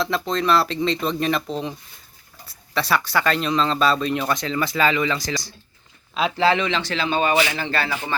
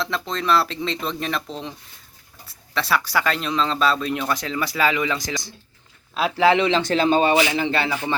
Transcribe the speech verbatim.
na po yun mga kapigmate, huwag nyo na pong tasaksakan yung mga baboy nyo kasi mas lalo lang sila at lalo lang sila mawawala ng gana kumain.